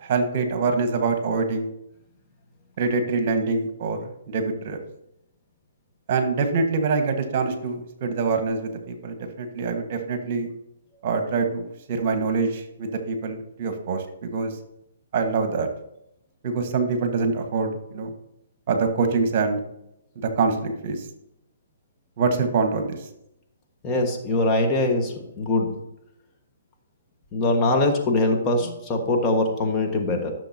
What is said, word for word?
help create awareness about avoiding predatory lending or debit traps. And definitely, when I get a chance to spread the awareness with the people, definitely I will definitely uh, try to share my knowledge with the people free of cost because I love that. Because some people doesn't afford, you know, uh, the coachings and the counseling fees. What's your point on this? Yes, your idea is good. The knowledge could help us support our community better.